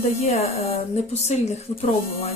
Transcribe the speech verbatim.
дає непосильних випробувань.